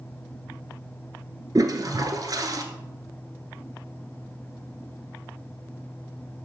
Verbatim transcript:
(no speech)